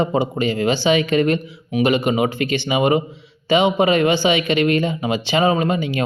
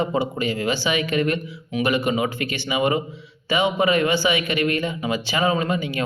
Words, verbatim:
போடக்கூடிய விவசாய கருவிகள் உங்களுக்கு நோட்டிஃபிகேஷனாக வரும். தேவைப்படுற விவசாய கருவியில் நம்ம சேனல் மூலிமா நீங்கள்